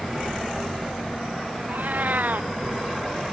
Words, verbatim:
(no speech)